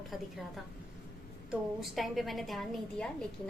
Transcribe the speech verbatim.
दिख रहा था, तो उस टाइम पे मैंने ध्यान नहीं दिया, लेकिन